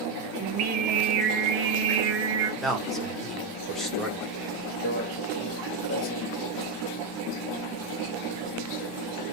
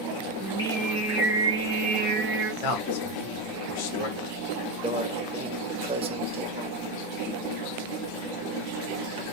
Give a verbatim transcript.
No, it's a store.